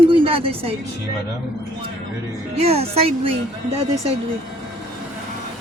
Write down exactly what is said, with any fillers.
Go in the other side. See, madam, very... Yeah, side way. The other side way.